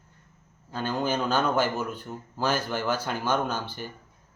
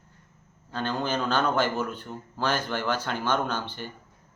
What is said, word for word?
અને હું એનો નાનો ભાઈ બોલું છું, મહેશભાઈ વાછાણી મારું નામ છે.